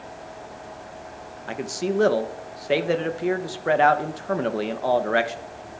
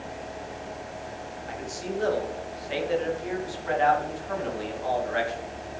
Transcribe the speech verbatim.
I could see little, save that it appeared to spread out interminably in all directions.